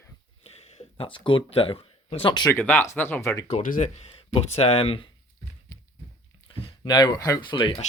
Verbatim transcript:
That's good though. Let's not trigger that, so that's not very good, is it? But um, no, hopefully I